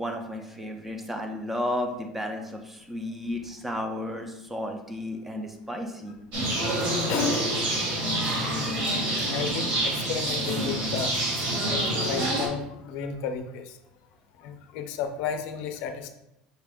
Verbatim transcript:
One of my favorites. I love the balance of sweet, sour, salty, and spicy. I did experimented with the Thai green curry paste, and it's surprisingly satis-